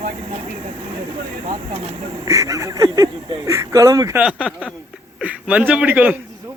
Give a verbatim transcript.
குழம்புக்கா மஞ்சப்பொடி குழம்பு